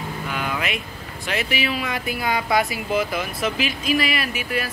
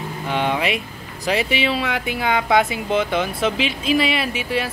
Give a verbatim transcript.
Uh, okay? So ito yung ating uh, passing button. So built-in na yan. Dito yan